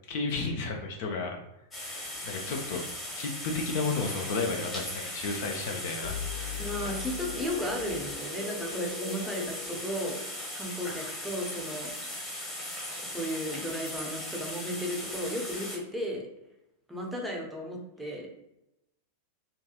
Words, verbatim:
警備員さんの人が、なんかちょっとチップ的なものをそのドライバーに渡して仲裁したみたいな。まあ、きっとよくあるんですよね。だからこれ騙された人と観光客とそのそういうドライバーの人が揉めてるところをよく見てて、まただよと思って